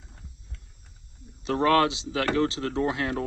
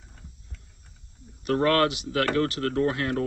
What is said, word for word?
the rods that go to the door handle